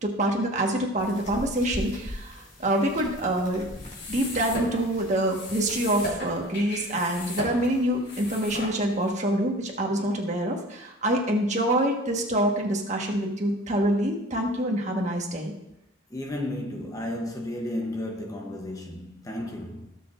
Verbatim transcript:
took part in the, as you took part in the conversation, uh, we could uh, deep dive into the history of uh, Greece, and there are many new information which I got from you, which I was not aware of. I enjoyed this talk and discussion with you thoroughly. Thank you and have a nice day. Even me too. I also really enjoyed the conversation. Thank you.